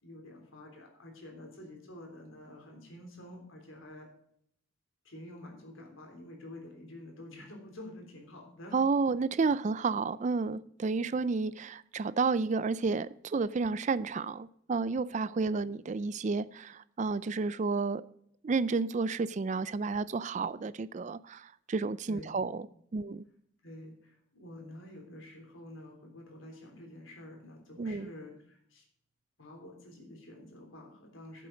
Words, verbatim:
有点发展，而且呢，自己做的呢很轻松，而且还挺有满足感吧，因为周围的邻居呢都觉得我做的挺好的。哦，那这样很好。嗯，等于说你找到一个而且做得非常擅长，呃，又发挥了你的一些，呃，就是说认真做事情，然后想把它做好的这个这种劲对。头，嗯。对，我呢，有的时候呢，回过头来想这件事儿呢，总嗯。是想把我自己的选择吧和当时